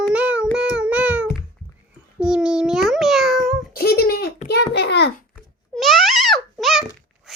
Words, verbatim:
Meow meow meow. Mi mi meow meow. Kedi mi? Gel buraya. Meow meow.